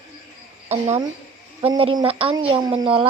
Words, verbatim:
enam. Penerimaan yang menolak